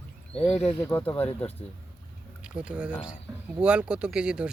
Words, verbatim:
এইটা যে কতবারই ধরছি কতবার ধরছি বোয়াল কত কেজি ধরছি